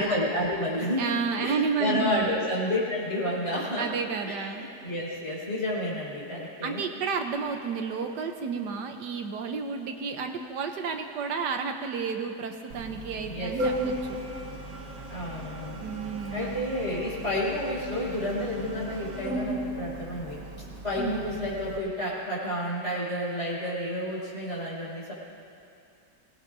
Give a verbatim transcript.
అది మంచిది. ఆ! యానిమల్ తెరవాడు చదివేటంటి వంగ. అదే కదా! యెస్. యెస్. నిజమేనండి. కరెక్టే. అంటే ఇక్కడే అర్థమవుతుంది. లోకల్ సినిమా ఈ బాలీవుడ్‌కి అంటే పోల్చడానికి కూడా అర్హత లేదు ప్రస్తుతానికి అయితే అని యెస్. చెప్పొచ్చు. అవును. హ్మ్. అయితే ఈ స్పై మూవీస్‌లో ఈ 'దురంధర్' ఎందుకన్నా హిట్ అయిందో నాకు అర్థమైంది. స్పై మూవీస్ లైక్ ఒక 'పఠాన్', 'టైగర్', 'లైగర్' ఏవేవో వచ్చినాయి కదా! ఇవన్నీ సబ్